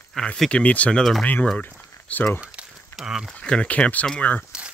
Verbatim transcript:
I think it meets another main road. So I'm gonna camp somewhere